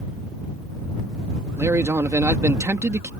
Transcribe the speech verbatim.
Larry Donovan, I've been tempted to